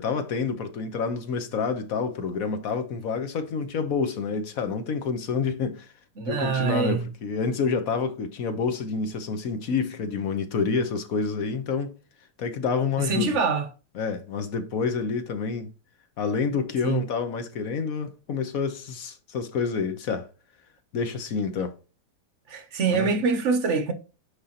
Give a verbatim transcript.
tava tendo para tu entrar nos mestrados e tal, o programa tava com vaga, só que não tinha bolsa, né? Eu disse, ah, não tem condição de, de eu continuar, né? Ai, Porque antes eu já tava, eu tinha bolsa de iniciação científica, de monitoria, essas coisas aí, então até que dava uma ajuda. incentivava. É, mas depois ali também, além do que eu não Sim. tava mais querendo, começou essas, essas coisas aí. Eu disse, ah, deixa assim então. Sim, eu meio que me frustrei